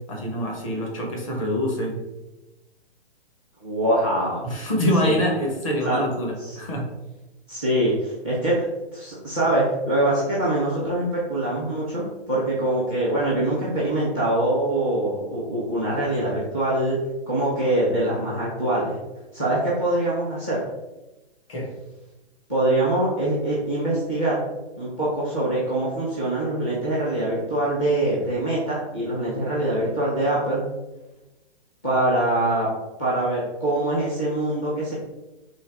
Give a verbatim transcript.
así no, así los choques se reducen. Wow. ¿Te Sí. imaginas? Eso sería una Sa- locura. Sí, es que, s- ¿sabes? Lo que pasa es que también nosotros especulamos mucho porque como que, bueno, yo nunca he experimentado u- u- una realidad virtual como que de las más actuales. ¿Sabes qué podríamos hacer? ¿Qué? Podríamos eh, eh, investigar un poco sobre cómo funcionan los lentes de realidad virtual de, de Meta y los lentes de realidad virtual de Apple para, para ver cómo es ese mundo que se